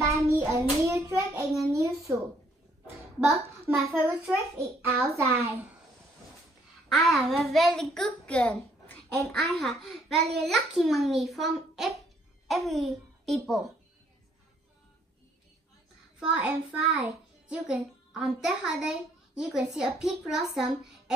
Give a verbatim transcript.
I need a new dress and a new suit. But my favorite dress is outside. I am a very good girl, and I have very lucky money from every people. Four and five, you can on that holiday you can see a pink blossom.